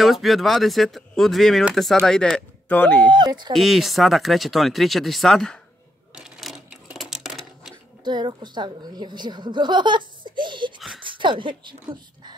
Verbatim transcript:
Uspio dvadeset, u dvije minute sada ide Toni. I sada kreće Toni, tri četiri sad. To je Roko stavio, nije bilo glas. Stavljaš usta.